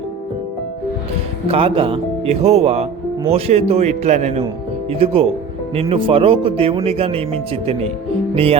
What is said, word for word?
కాగా యెహోవా మోషేతో ఇట్లనెను, ఇదిగో నిన్ను ఫరోకు దేవునిగా నియమించితిని, నీ